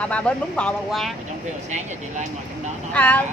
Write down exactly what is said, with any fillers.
Bà bên bún bò bà Qua. Trong khi hồi sáng giờ chị Lan ngồi trong đó nói. À,